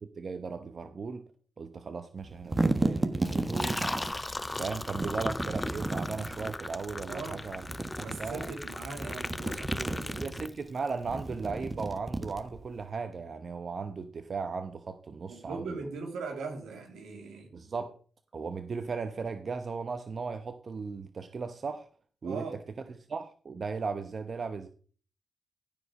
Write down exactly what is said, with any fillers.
كنت جاي ضرب ليفربول، قلت خلاص ماشي هنبقى فاهم. كان بيدرب فرق ايه تعبانه شويه في الاول ولا اه حاجه بس فاهم. سكتت معانا يعني. هي سكت معاه لان عنده اللعيبه وعنده عنده كل حاجه يعني، هو عنده الدفاع، عنده خط النص، وكلوب عنده مديله فرقه جاهزه يعني. بالظبط. هو مديله فعلا الفرق الجاهزه، هو ناقص ان هو يحط التشكيله الصح ويقول اه التكتيكات الصح، وده هيلعب ازاي ده هيلعب ازاي.